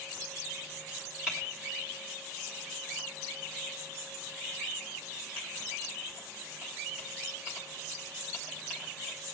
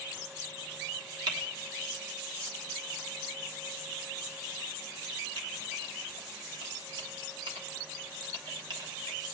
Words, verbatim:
(no speech)